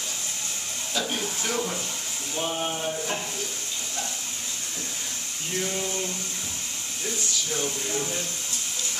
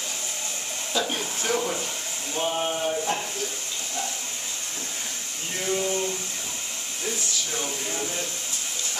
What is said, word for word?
How you doing? What? You... It's chill, dude.